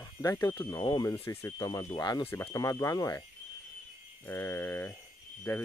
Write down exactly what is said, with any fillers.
Deve ter outro nome, eu não sei se é tamanduá, não sei, mas tamanduá não é. É... Deve